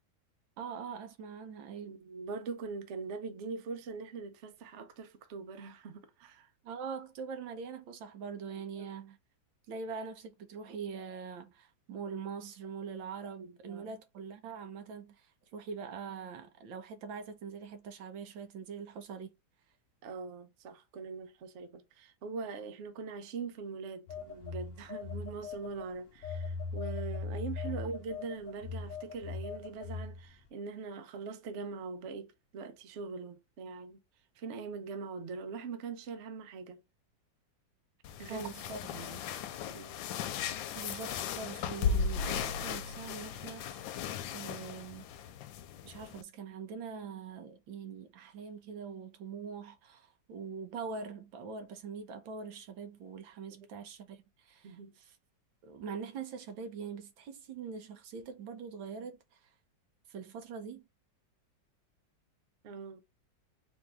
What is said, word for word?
اه اه اسمع عنها ايوه. برضو كنت كان ده بيديني فرصة ان احنا نتفسح اكتر في اكتوبر. اه اكتوبر مليانة فسح برضو يعني. تلاقي بقى نفسك بتروحي آه، مول مصر، مول العرب، المولات كلها عامة. تروحي بقى لو حتة بقى عايزة تنزلي حتة شعبية شوية تنزلي الحصري. اه صح، كنا بنروح الحصري برضه. هو احنا كنا عايشين في المولات بجد. مول مصر، مول العرب. وايام حلوه قوي بجد. انا لما برجع افتكر الايام دي بزعل ان احنا خلصت جامعه وبقيت دلوقتي شغل وبتاع يعني. فين ايام الجامعه والدراسه؟ الواحد ما كانش شايل هم حاجه. حاجات. خالص خالص. بالظبط خالص يعني. الفكرة نفسها ان احنا آم، مش عارفة بس كان عندنا يعني أحلام كده وطموح وباور باور، بسميه بقى باور الشباب والحماس بتاع الشباب. مع ان احنا لسه شباب يعني، بس تحسي ان شخصيتك برضو اتغيرت في الفترة دي. اه